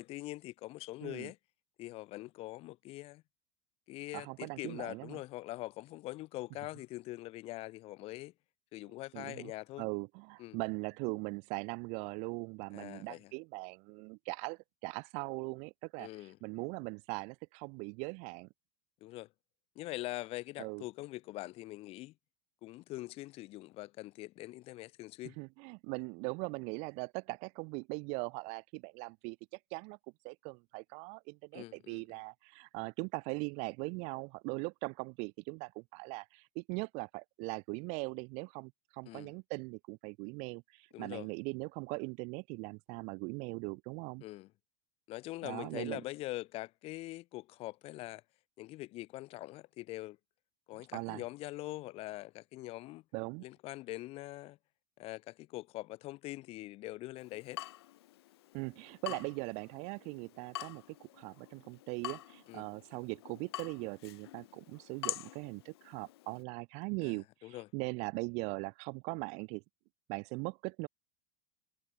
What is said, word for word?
Tuy nhiên thì có một số người Ừm. ấy, thì họ vẫn có một cái, a, cái, Họ a, hông có tiết đăng ký kiệm nào mạng á đúng hả? rồi, hoặc là họ cũng không có nhu cầu cao thì thường thường là về nhà thì họ mới sử dụng Vậy wifi ở hả? nhà thôi. Ừ, Ừm. mình là thường mình xài năm G luôn và mình À, vậy đăng hả? ký mạng trả trả sau luôn ấy, tức là Ừm. mình muốn là mình xài nó sẽ không bị giới hạn. Đúng rồi. Như vậy là về cái đặc Ừ. thù công việc của bạn thì mình nghĩ cũng thường xuyên sử dụng và cần thiết đến internet thường xuyên. Mình đúng rồi, mình nghĩ là t tất cả các công việc bây giờ hoặc là khi bạn làm việc thì chắc chắn nó cũng sẽ cần phải có internet, Ừm, tại ừm, vì ừm. là, ờ, chúng ta phải liên lạc với nhau, hoặc đôi lúc trong công việc thì chúng ta cũng phải là ít nhất là phải là gửi mail đi, nếu không không có Ừm. nhắn tin thì cũng phải gửi mail. Mà Đúng bạn rồi. nghĩ đi, nếu không có internet thì làm sao mà gửi mail được, đúng hông? Ừm. Nói chung là mình Đó, thấy nên là mình bây giờ các cái cuộc họp hay là những cái việc gì quan trọng á, thì đều có các cái Online. nhóm Zalo hoặc là các cái nhóm Đúng. liên quan đến, a, à, các cái cuộc họp và thông tin thì đều đưa lên đấy hết. Ừm, với lại bây giờ là bạn thấy á, khi người ta có một cái cuộc họp ở trong công ty á, Ừm. ờ, sau dịch Covid tới bây giờ thì người ta cũng sử dụng cái hình thức họp online khá nhiều, À, đúng rồi. nên là bây giờ là không có mạng thì bạn sẽ mất kết nối.